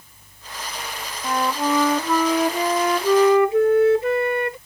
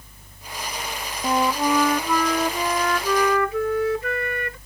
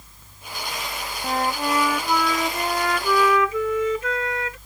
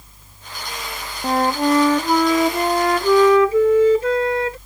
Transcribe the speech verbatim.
(no speech)